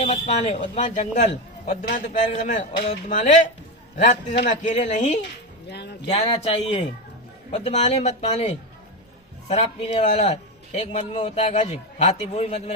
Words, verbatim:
मत पाने, उद्मान जंगल, उद्मान दोपहर के समय और उद्माने रात के समय अकेले नहीं जाना, जाना चाहिए। उद्माने मत पाने, शराब पीने वाला एक मद में होता है गज, हाथी वो भी मद में